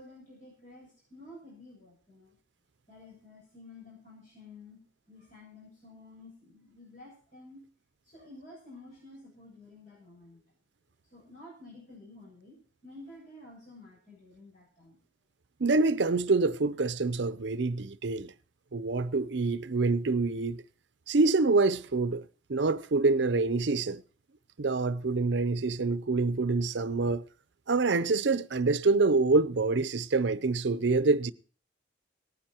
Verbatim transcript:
Them to take rest, no heavy work, you know. There is a Simantam function, we sang them songs, we blessed them. So it was emotional support during that moment. So not medically only, mental care also mattered during that time. Then we comes to the food customs are very detailed. What to eat, when to eat, season wise food, not food in the rainy season. The hot food in rainy season, cooling food in summer. Our ancestors understood the whole body system. I think so. They are the